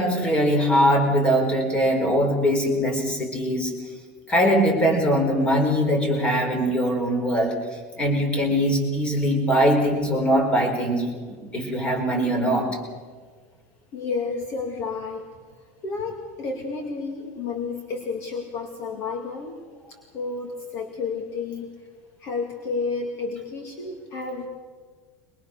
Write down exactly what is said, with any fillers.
It's really hard without it, and all the basic necessities kind of depends on the money that you have in your own world, and you can eas easily buy things or not buy things if you have money or not. Yes, you're right. Like, definitely, money is essential for survival, food security, healthcare, education, and